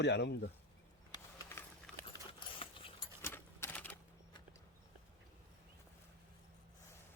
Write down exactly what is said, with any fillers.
안 옵니다.